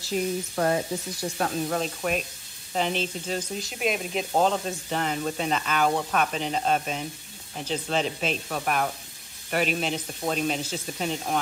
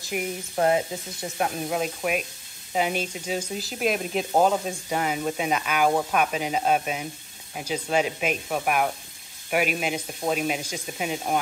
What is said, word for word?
cheese, but this is just something really quick that I need to do. So you should be able to get all of this done within an hour. Pop it in the oven and just let it bake for about thirty minutes to forty minutes, just depending on